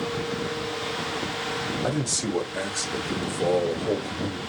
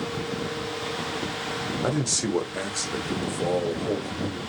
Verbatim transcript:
I didn't see what accident could befall a whole community.